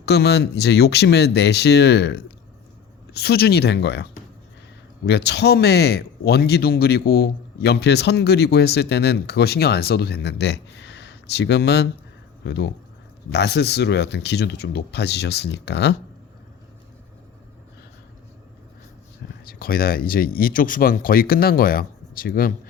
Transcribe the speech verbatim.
그러면 이제 욕심을 내실 수준이 된 거예요. 우리가 처음에 원기둥 그리고 연필 선 그리고 했을 때는 그거 신경 안 써도 됐는데 지금은 그래도 나 스스로의 어떤 기준도 좀 높아지셨으니까 거의 다 이제 이쪽 수방 거의 끝난 거예요. 지금